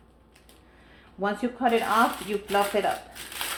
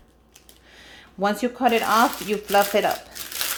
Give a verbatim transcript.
Once you cut it off, you fluff it up.